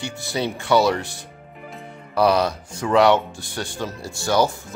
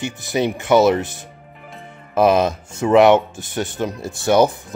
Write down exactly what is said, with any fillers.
keep the same colors uh, throughout the system itself.